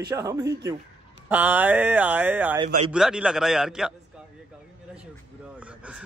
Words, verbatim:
हमेशा हम ही क्यों? आए आए आए भाई बुरा नहीं लग रहा यार क्या? ये काफी मेरा बुरा हो गया।